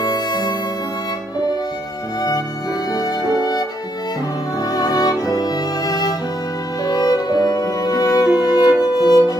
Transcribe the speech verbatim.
(no speech)